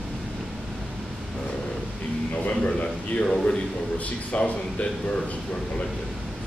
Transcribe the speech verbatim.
Uh, in November last year, already over six thousand dead birds were collected.